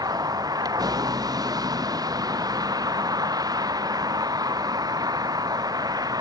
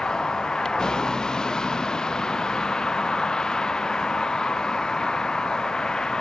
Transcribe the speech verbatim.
(no speech)